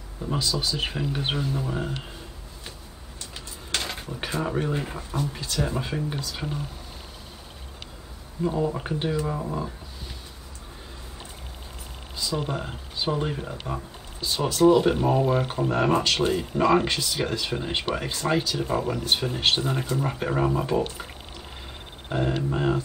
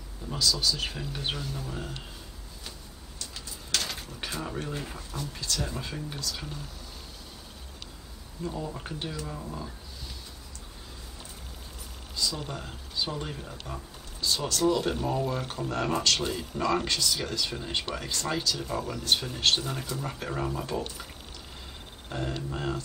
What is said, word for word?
that my sausage fingers are in the way. Well, I can't really amputate my fingers, can I? Not a lot I can do about that. So there, so I'll leave it at that. So it's a little bit more work on there. I'm actually not anxious to get this finished, but excited about when it's finished, and then I can wrap it around my book. Um, my